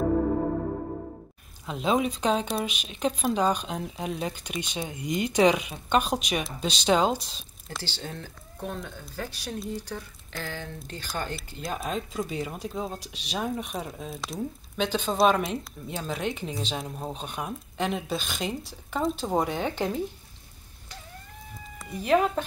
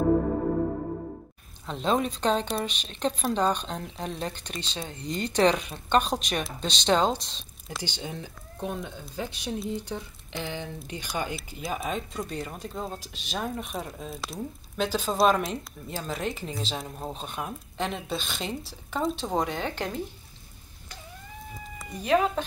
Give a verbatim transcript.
Hallo lieve kijkers, ik heb vandaag een elektrische heater, een kacheltje besteld. Het is een convection heater en die ga ik ja, uitproberen, want ik wil wat zuiniger uh, doen met de verwarming. Ja, mijn rekeningen zijn omhoog gegaan en het begint koud te worden, hè Kemmy? Ja, het begint